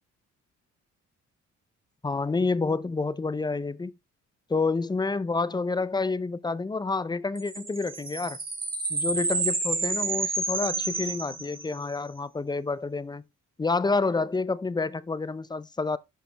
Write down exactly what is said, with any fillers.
हाँ नहीं, ये बहुत बहुत बढ़िया है ये भी। तो इसमें वॉच वगैरह का ये भी बता देंगे, और हाँ रिटर्न गिफ्ट भी रखेंगे यार। जो रिटर्न गिफ्ट होते हैं ना, वो उससे थोड़ा अच्छी फीलिंग आती है कि हाँ यार वहां पर गए बर्थडे में, यादगार हो जाती है कि अपनी बैठक वगैरह में सज- सजा